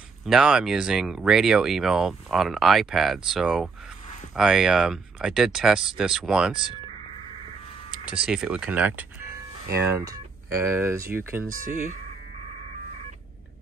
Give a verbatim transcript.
Now I'm using radio email on an iPad. So I um, I did test this once to see if it would connect. And as you can see,